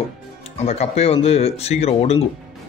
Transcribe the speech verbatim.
அந்த கப்பே வந்து சீக்கிரம் ஒடுங்கும்.